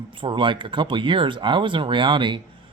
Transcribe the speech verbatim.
for like a couple of years, I was in reality